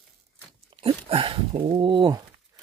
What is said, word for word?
โอ้